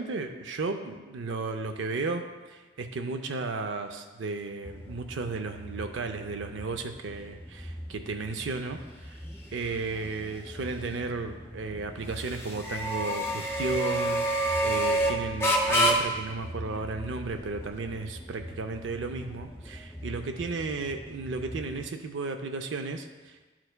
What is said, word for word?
Yo lo, lo que veo es que muchas de, muchos de los locales, de los negocios que, que te menciono, eh, suelen tener eh, aplicaciones como Tango Gestión, eh, tienen, hay otra que no me acuerdo ahora el nombre, pero también es prácticamente de lo mismo. Y lo que, tiene, lo que tienen ese tipo de aplicaciones